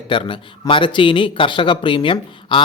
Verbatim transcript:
ഹെക്ടറിന്. മരച്ചീനി കർഷക പ്രീമിയം